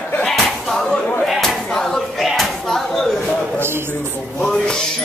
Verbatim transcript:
Essa, essa, essa, essa.